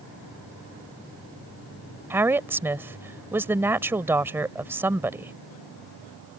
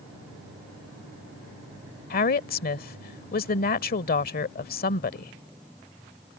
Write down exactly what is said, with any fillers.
Harriet Smith was the natural daughter of somebody.